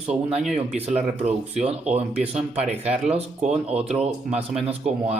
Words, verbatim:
o un año yo empiezo la reproducción o empiezo a emparejarlos con otro más o menos como a